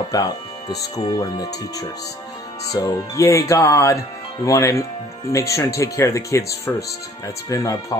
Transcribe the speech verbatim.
about the school and the teachers. So, yay God! We want to make sure and take care of the kids first. That's been our policy.